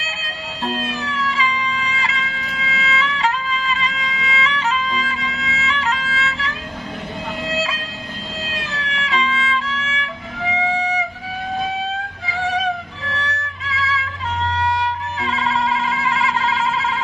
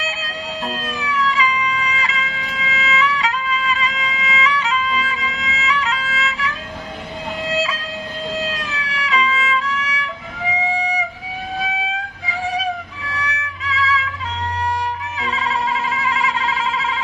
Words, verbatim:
(no speech)